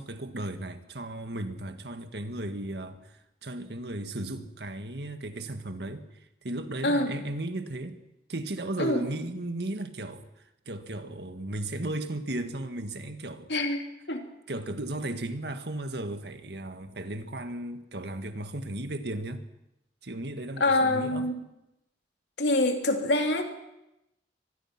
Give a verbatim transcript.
cái cuộc đời này cho mình và cho những cái người ờ, cho những cái người sử dụng cái cái cái sản phẩm đấy. Thì lúc đấy là em Ừ. em nghĩ như thế. Thì chị đã bao giờ Ừ. nghĩ nghĩ là kiểu kiểu kiểu mình sẽ bơi trong tiền, xong rồi mình sẽ kiểu kiểu kiểu tự do tài chính và không bao giờ phải ờ, phải liên quan, kiểu làm việc mà không phải nghĩ về tiền nhá. Chị có nghĩ đấy là một cái suy nghĩ không? Ờm, thì thực ra